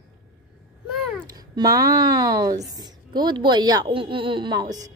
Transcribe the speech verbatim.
Mouse. Good boy. Yeah, um, um, um, mouse.